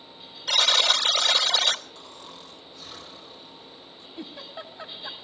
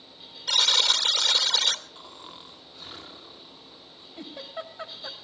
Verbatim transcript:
(no speech)